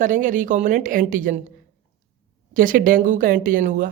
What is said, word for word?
करेंगे recombinant antigen, जैसे dengue का एंटीजन हुआ,